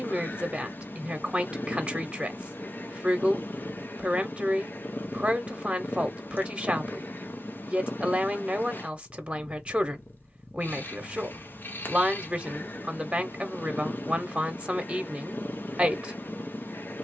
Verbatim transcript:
She moves about in her quaint country dress, frugal, peremptory, prone to find fault pretty sharply, yet allowing no one else to blame her children, we may feel sure. Lines written on the bank of a river one fine summer evening, eight.